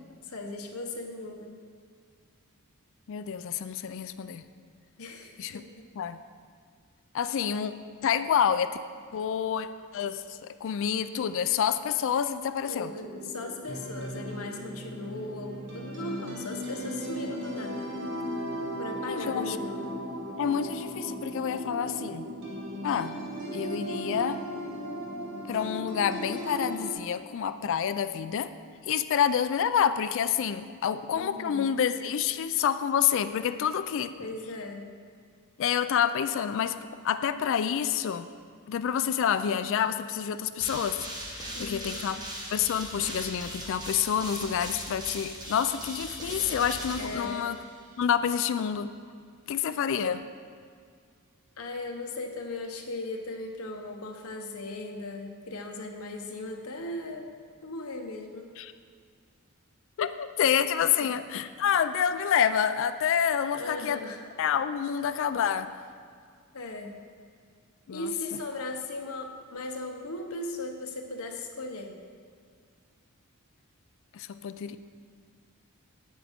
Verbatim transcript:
Só existe você no mundo. Meu Deus, essa eu não sei nem responder. Deixa eu pensar. Assim, um, tá igual, ia ter coisas, comida, tudo. É só as pessoas e desapareceu. Tudo. Só as pessoas, animais continuam, tudo normal. Só as pessoas sumiram do nada. Por Gente, eu acho. apagada. É muito difícil, porque eu ia falar assim. Ah, eu iria pra um lugar bem paradisíaco, uma praia da vida, e esperar Deus me levar. Porque assim, ao- como que o mundo existe só com você? Porque tudo que. Pois é. E aí eu tava pensando, mas até pra isso, até pra você, sei lá, viajar, você precisa de outras pessoas. Porque tem que ter uma pessoa no posto de gasolina, tem que ter uma pessoa nos lugares pra te. Nossa, que difícil! Eu acho que não, não, não dá pra existir mundo. O que, que você faria? Ah, eu não sei também, eu acho que eu iria também pra alguma fazenda, criar uns animaizinhos até eu morrer mesmo. Seria tipo assim, ah, Deus me leva, até eu vou ficar aqui até o mundo acabar. É. E se Nossa. sobrasse uma, mais alguma pessoa que você pudesse escolher? Eu só poderia.